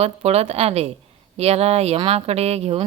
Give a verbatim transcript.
पळत पळत आले. याला यमाकडे घेऊन